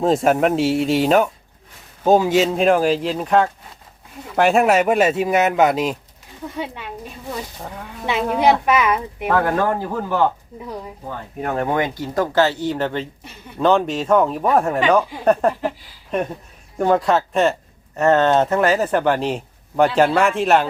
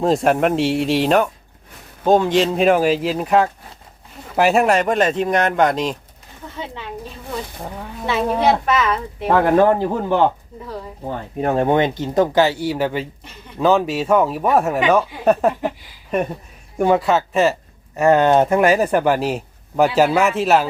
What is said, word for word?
มือสั่นมันดีดีเนาะร่มเย็นพี่น้องเอ้ยเย็นคักไปทั้งไรเบิดแหละทีมงานบาดนี้นั่งอยู่พุ่นนั่งอยู่เพื่อนป้าป้ากันนอนอยู่พุ่นบ่เลยว้ายพี่น้องเอ้ยโมเมนต์กินต้มไก่อิ่มได้ไปนอนบีท้องอยู่บ่ทางไหนเนาะคือมาคักแท้อ่าทั้งไรแต่สบายนี้บาดจันมาที่หลัง